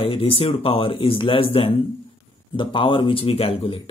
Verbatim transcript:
received power is less than the power which we calculate.